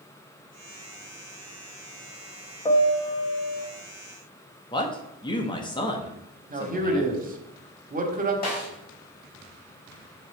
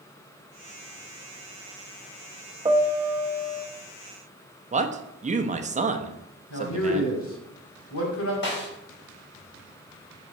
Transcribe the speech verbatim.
What? You, my son? Now here it is. What could I...